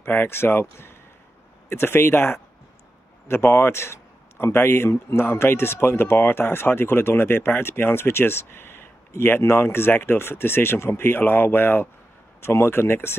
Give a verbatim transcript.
park. So it's a fade that the board, I'm very I'm very disappointed with the board. I thought they could have done a bit better, to be honest, which is yet non-executive decision from Peter Lawwell, from Michael Nicholson.